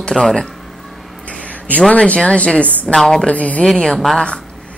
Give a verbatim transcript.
outrora. Joana de Ângeles, na obra Viver e Amar,